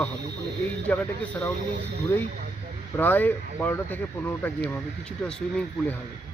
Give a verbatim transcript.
হবে, মানে এই জায়গাটাকে সারাউন্ডিংস ঘুরেই প্রায় বারোটা থেকে পনেরোটা গেম হবে, কিছুটা সুইমিং পুলে হবে।